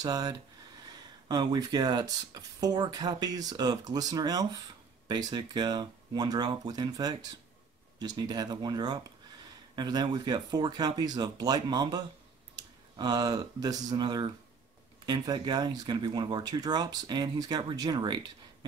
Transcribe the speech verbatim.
side. Uh, we've got four copies of Glistener Elf, basic uh, one drop with infect. Just need to have the one drop. After that, we've got four copies of Blight Mamba. Uh, this is another infect guy. He's going to be one of our two drops, and he's got Regenerate.